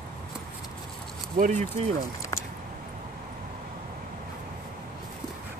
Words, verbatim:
What do you feed them?